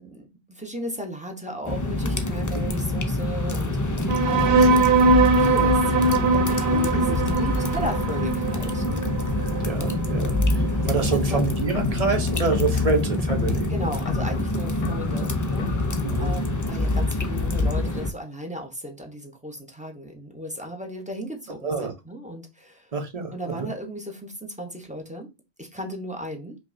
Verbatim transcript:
Verschiedene Salate auch, natürlich Cranberry-Soße und total unterschiedliche Gemüse. Die Teller vollgeknallt. Ja, ja. War das so 'n familiärer Kreis oder so Friends and Family? Genau, also eigentlich nur Freunde, ne? Ähm, weil ja ganz viele junge Leute da so alleine auch sind an diesen großen Tagen in den U S A, weil die halt da hingezogen Ah. sind, ne? Und Ach ja, und da waren da aha. irgendwie so fünfzehn, zwanzig Leute. Ich kannte nur einen.